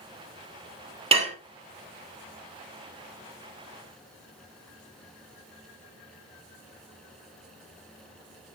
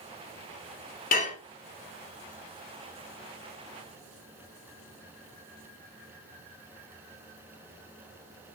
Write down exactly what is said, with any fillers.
(no speech)